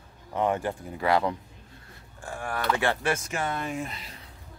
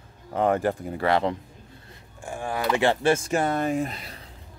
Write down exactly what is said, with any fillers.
Oh, definitely gonna grab them. Uh, they got this guy.